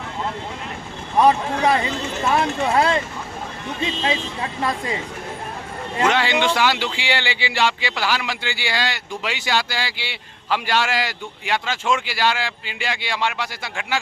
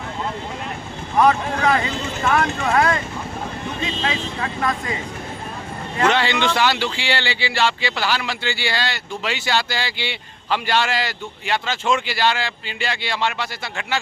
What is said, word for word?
और पूरा हिंदुस्तान जो है दुखित है इस घटना से। पूरा हिंदुस्तान दुखी है, लेकिन जो आपके प्रधानमंत्री जी हैं दुबई से आते हैं कि हम जा रहे हैं यात्रा छोड़ के जा रहे हैं इंडिया की, हमारे पास ऐसा घटना